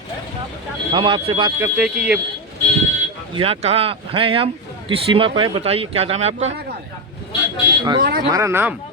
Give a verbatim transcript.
हम आपसे बात करते हैं कि ये यहाँ कहाँ हैं हम, किस सीमा पर है, बताइए क्या नाम है आपका? हमारा नाम